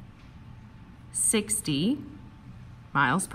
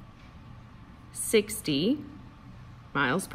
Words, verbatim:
sixty miles per